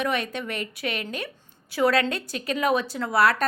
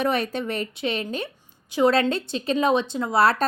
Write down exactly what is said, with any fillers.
అయితే వెయిట్ చేయండి. చూడండి చికెన్లో వచ్చిన వాటర్